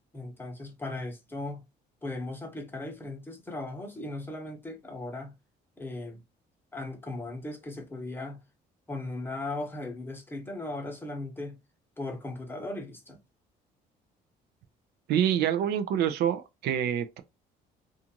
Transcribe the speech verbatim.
Entonces, para esto podemos aplicar a diferentes trabajos y no solamente ahora, eh, an- como antes que se podía con una hoja de vida escrita, no, ahora solamente por computador y listo. Sí, y algo bien curioso que